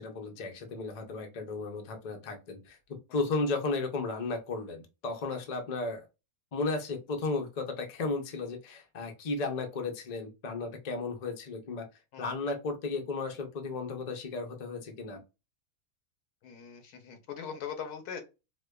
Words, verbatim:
যেটা বললেন যে একসাথে মিলে হয়তোবা একটা রুমের মধ্যে আপনারা থাকতেন। তো প্রথম যখন এরকম রান্না করলেন, তখন আসলে আপনার মনে আছে প্রথম অভিজ্ঞতাটা কেমন ছিল? যে আ কি রান্না করেছিলেন? রান্নাটা কেমন হয়েছিল? কিংবা হুম, রান্না করতে গিয়ে কোনো আসলে প্রতিবন্ধকতার শিকার হতে হয়েছে কিনা? উম প্রতিবন্ধকতা বলতে